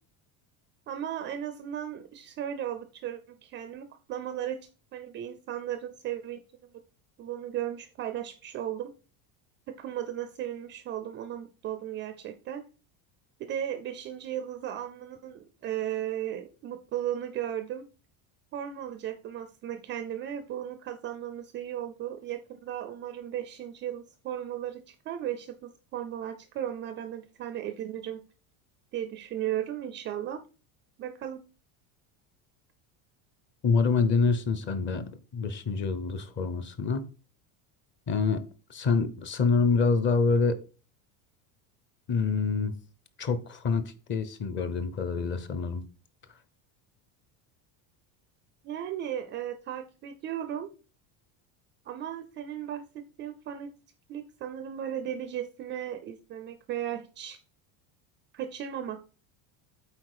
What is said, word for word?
Ama en azından şöyle avutuyorum kendimi, kutlamalara çıkıp hani bir insanların sevincini, mutluluğunu görmüş, paylaşmış oldum. Takım adına sevinmiş oldum. Ona mutlu oldum gerçekten. Bir de beşinci yıldızı almanın e, mutluluğunu gördüm. Forma alacaktım aslında kendime. Bunu kazanmamız iyi oldu. Yakında umarım beşinci yıldız formaları çıkar. Beş yıldız formalar çıkar. Onlardan da bir tane edinirim diye düşünüyorum inşallah. Bakalım. Umarım edinirsin sen de beşinci yıldız formasını. Yani sen sanırım biraz daha böyle hmm, çok fanatik değilsin gördüğüm kadarıyla sanırım. Yani e, takip ediyorum. Ama senin bahsettiğin fanatiklik sanırım böyle delicesine izlemek veya hiç kaçırmamak